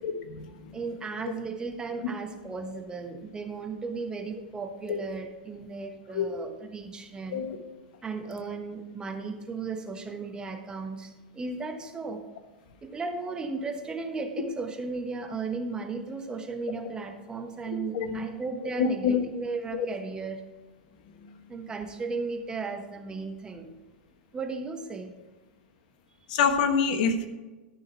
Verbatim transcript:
in as little time as possible. They want to be very popular in their uh, region and earn money through the social media accounts. Is that so? People are more interested in getting social media, earning money through social media platforms, and I hope they are neglecting their uh, career and considering it as the main thing. What do you say? So for me, if